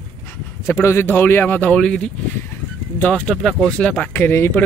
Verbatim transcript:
सेपटे हूँ धौली आम धौलगिरी जस्ट पूरा कौशल्या पाखे